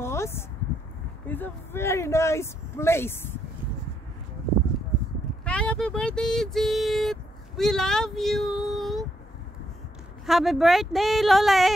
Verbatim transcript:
It's a very nice place. Hi, happy birthday, Egypt! We love you! Happy birthday, Lola!